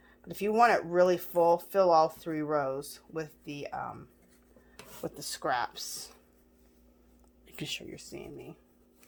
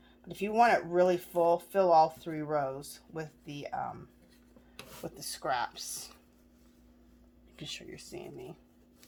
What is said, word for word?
But if you want it really full, fill all three rows with the um, with the scraps. Making sure you're seeing me.